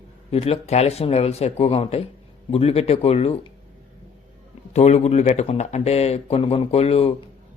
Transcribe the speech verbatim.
వీటిలో calcium levels ఎక్కువగా ఉంటాయి. గుడ్లు పెట్టే కోళ్ళు తోలు గుడ్లు పెట్టకుండా, అంటే కొన్ని కొన్ని కోళ్ళు